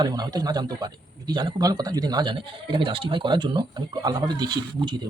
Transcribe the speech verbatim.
পারে না, হয়তো না জানতেও পারে। যদি জানে খুব ভালো কথা, যদি না জানে এটাকে জাস্টিফাই করার জন্য আমি একটু আলাদাভাবে দেখিয়ে দিই, বুঝিয়ে দেবো।